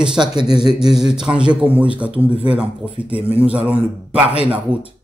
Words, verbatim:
C'est ça que des, des étrangers comme Moïse Katumbi veulent en profiter. Mais nous allons le barrer la route.